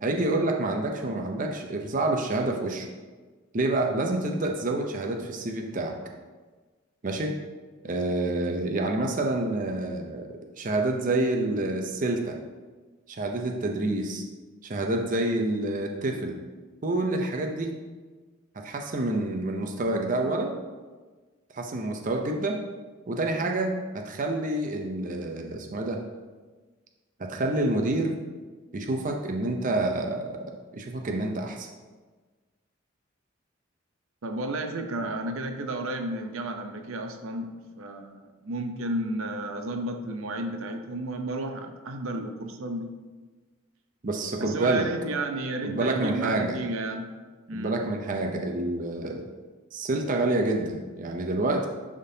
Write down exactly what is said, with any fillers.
هيجي يقول لك ما عندكش وما عندكش، ارزع له الشهاده في وشه. ليه بقى؟ لازم تبدا تزود شهادات في السي في بتاعك. ماشي؟ آه يعني مثلا آه شهادات زي السلتا، شهادات التدريس، شهادات زي التفل، كل الحاجات دي هتحسن من من مستواك. ده اولا هتحسن من مستواك جدا، وتاني حاجه هتخلي اسمه ايه ده هتخلي المدير يشوفك ان انت يشوفك ان انت احسن. طب والله فكرة، أنا كده كده قريب من الجامعة الأمريكية أصلا، فممكن آه، أظبط المواعيد بتاعتهم وبروح أحضر الكورسات دي. بس خد بس هو يا ريت بالك يعني، يا خد ريت ده بالك يجيب من معايا نتيجة حاجه يعني. خد بالك مم. من حاجه ال- السلطه غاليه جدا يعني دلوقتي.